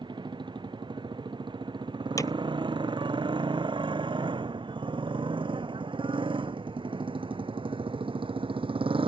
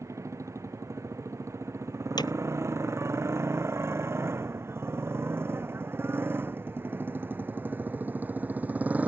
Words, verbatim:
(no speech)